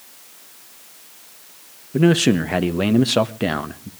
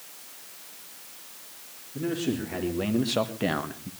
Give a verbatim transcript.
But no sooner had he lain himself down